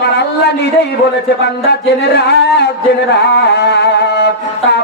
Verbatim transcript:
আল্লাহ নিজেই বলেছে বান্দা জেনে রাখ জেনে রাখ